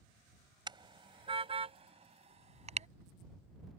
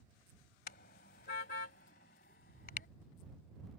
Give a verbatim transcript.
(no speech)